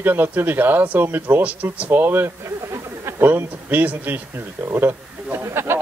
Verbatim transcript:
Natürlich auch so mit Rostschutzfarbe und wesentlich billiger, oder?